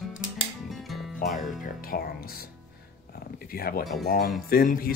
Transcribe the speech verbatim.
You need a pair of pliers, a pair of tongs. Um, if you have like a long, thin piece